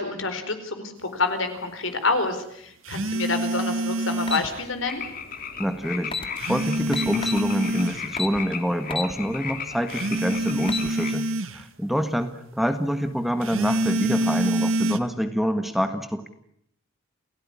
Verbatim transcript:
Unterstützungsprogramme denn konkret aus? Kannst du mir da besonders wirksame Beispiele nennen? Natürlich. Häufig gibt es Umschulungen, Investitionen in neue Branchen oder eben auch zeitlich begrenzte Lohnzuschüsse. In Deutschland, da helfen solche Programme dann nach der Wiedervereinigung auch besonders Regionen mit starkem Struktur.